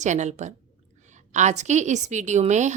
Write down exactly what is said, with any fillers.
Channel पर। आज के इस वीडियो में